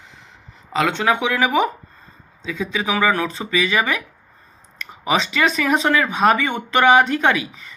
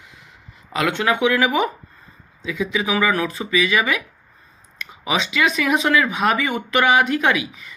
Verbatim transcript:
আলোচনা করে নেব। এক্ষেত্রে তোমরা নোটসও পেয়ে যাবে। অস্ট্রিয়ার সিংহাসনের ভাবী উত্তরাধিকারী